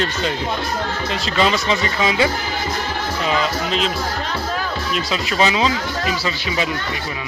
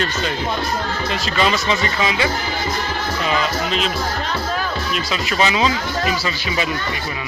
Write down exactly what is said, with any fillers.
गामस मज खानदर यम sir one one M sir बदल तरीक वन